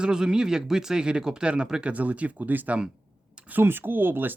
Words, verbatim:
зрозумів, якби цей гелікоптер, наприклад, залетів кудись там в Сумську область,